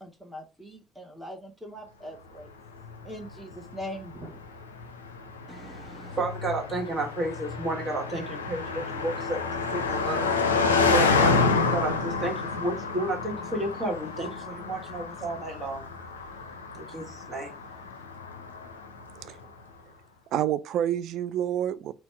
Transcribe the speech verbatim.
unto my feet and a light unto my pathway. In Jesus' name. Father God, I thank you and I praise you this morning. God, I thank you and praise you that you woke us up to see my love. God, I just thank you for what you're doing. I thank you for your covering. Thank you for you watching over us all night long. In Jesus' name. I will praise you, Lord, with